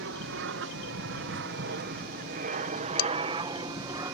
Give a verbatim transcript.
(no speech)